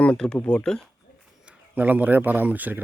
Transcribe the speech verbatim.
Trip போட்டு நல்ல முறையாக பராமரிச்சிருக்கிறேன்.